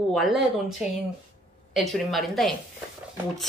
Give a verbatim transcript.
원래 논체인 줄임말인데 뭐